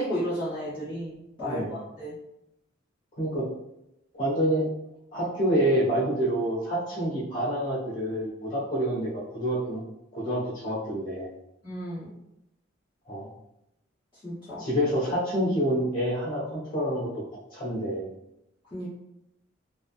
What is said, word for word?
고 이러잖아 애들이. 말도 안 돼. 그러니까 완전히 학교에 말 그대로 사춘기 바나나들을 모닥거리는 데가 고등학교, 고등학교, 중학교인데, 음, 어, 진짜. 집에서 사춘기 온 애 하나 컨트롤하는 것도 벅찬데, 그니